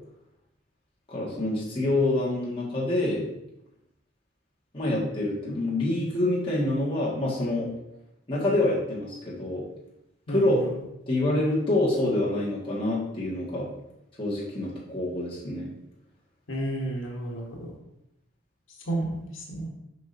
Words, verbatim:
だからその実業団の中で、まあやってるって、もうリーグみたいなのは、まあその中ではやってますけど、プロって言われるとそうではないのかなっていうのが正直なところですね。うーん、なるほど、なるほど。そうなんですね。